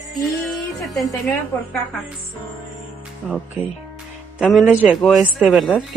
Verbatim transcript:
y setenta y nueve por caja. Ok. También les llegó este, ¿verdad?